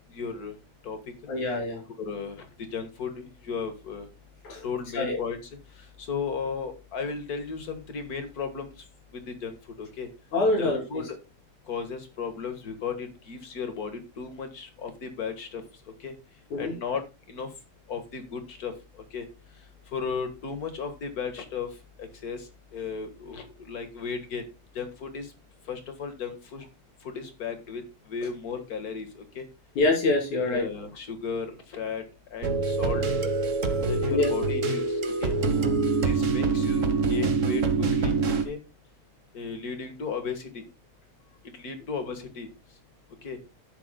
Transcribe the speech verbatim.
your uh, topic Uh, yeah, yeah. for uh, the junk food. You have uh, told main Sorry. points. So uh, I will tell you some three main problems with the junk food. Okay, All right, all junk right, food please. causes problems because it gives your body too much of the bad stuffs. Okay, and Mm-hmm. not enough of the good stuff. Okay, for uh, too much of the bad stuff, excess uh, like weight gain. Junk food is first of all junk food food is packed with way more calories. Okay, Yes, yes, you're right. uh, sugar, fat, and salt than your Yes. body needs. Okay, this makes you gain weight quickly. Okay, uh, leading to obesity. It lead to obesity. Okay,